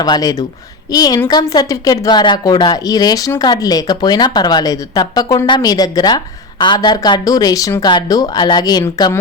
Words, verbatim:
పర్వాలేదు. ఈ income certificate ద్వారా కూడా ఈ రేషన్ కార్డు లేకపోయినా పర్వాలేదు, తప్పకుండా మీ దగ్గర ఆధార్ కార్డు, రేషన్ కార్డు, అలాగే ఇన్కమ్